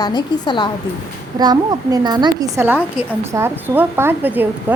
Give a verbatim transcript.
जाने की सलाह दी। रामू अपने नाना की सलाह के अनुसार सुबह पाँच बजे उठकर